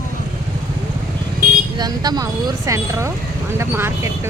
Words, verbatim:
ఇదంతా మా ఊరు సెంటరు అంటే మార్కెట్.